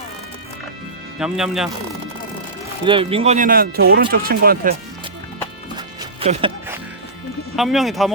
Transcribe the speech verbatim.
냠냠냠. 이제 민건이는 저 오른쪽 친구한테 한 명이 다 먹